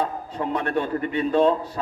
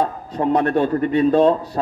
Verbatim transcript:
সম্মানিত অতিথিবৃন্দ।